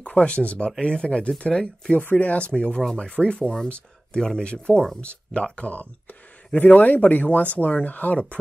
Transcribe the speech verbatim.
Questions about anything I did today, feel free to ask me over on my free forums, the automation forums dot com. And if you know anybody who wants to learn how to